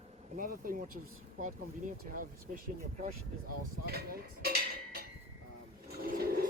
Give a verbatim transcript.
Another thing which is quite convenient to have, especially in your crush, is our side bolts. Um, so